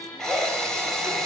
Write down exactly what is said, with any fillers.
(no speech)